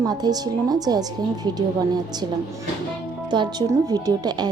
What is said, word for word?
মাথায় ছিল না যে আজকে আমি ভিডিও বানাচ্ছিলাম, তার জন্য ভিডিওটা